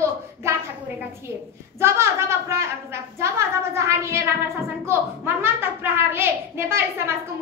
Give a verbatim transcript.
गाथा कोरेका थिए। जब जब जब जब जहानिए राणा शासनको मर्मान्तक प्रहारले नेपाली समाजको